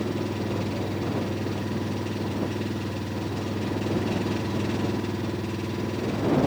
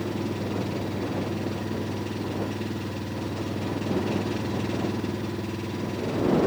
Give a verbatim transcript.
(no speech)